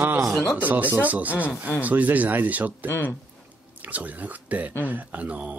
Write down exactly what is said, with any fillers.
尊敬するのってことでしょ。そうそうそうそう、うんうん、そういう時代じゃないでしょって、うん、そうじゃなくて、うん、あの